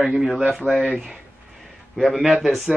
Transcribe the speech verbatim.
Give me your left leg. We have a method